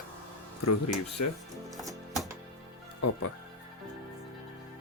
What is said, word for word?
Прогрівся. Опа.